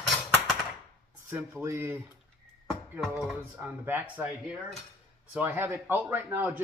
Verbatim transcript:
simply goes on the back side here. So I have it out right now just